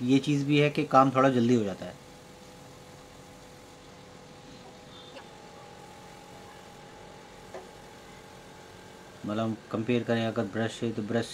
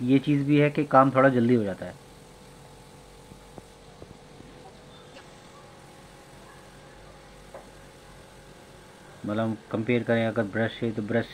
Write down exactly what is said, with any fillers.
ये चीज़ भी है कि काम थोड़ा जल्दी हो जाता है। मतलब हम कंपेयर करें अगर ब्रश से तो ब्रश